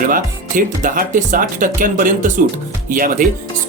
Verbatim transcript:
थेट दहा ते साठ टक्क्यांपर्यंत सूट. यामध्ये